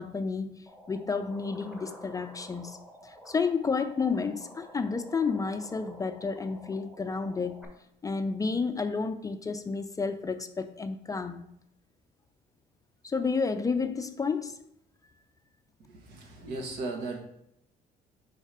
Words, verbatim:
company without needing distractions. So, in quiet moments, I understand myself better and feel grounded, and being alone teaches me self respect and calm. So, do you agree with these points? Yes, uh, that